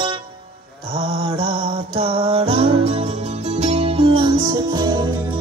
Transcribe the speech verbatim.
टाढा टाढा लान्छ